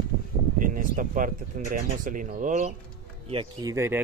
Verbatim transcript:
En esta parte tendríamos el inodoro y aquí debería